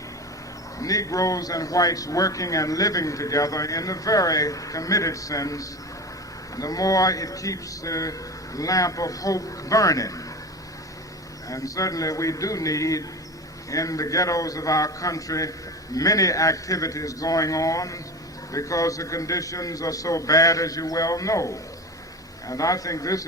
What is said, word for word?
Negroes and whites working and living together in the very committed sense, the more it keeps the lamp of hope burning. And certainly we do need, in the ghettos of our country, many activities going on because the conditions are so bad, as you well know. And I think this